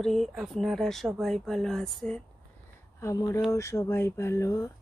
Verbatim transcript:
করি আপনারা সবাই ভালো আছেন, আমরাও সবাই ভালো।